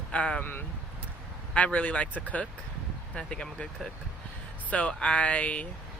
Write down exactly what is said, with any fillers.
Um, I really like to cook. I think I'm a good cook. So I